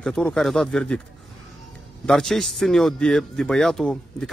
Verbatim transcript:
judecătorul care a dat verdict. Dar ce țin eu de, de băiatul de